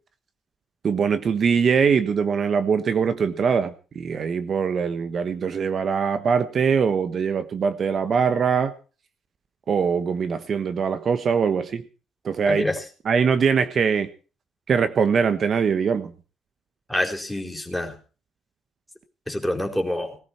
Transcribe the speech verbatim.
Tú pones tus D J y tú te pones en la puerta y cobras tu entrada. Y ahí por el garito se llevará aparte o te llevas tu parte de la barra o combinación de todas las cosas o algo así. Entonces ahí, ahí no tienes que, que responder ante nadie, digamos. Ah, eso sí es una... Es otro, ¿no? Como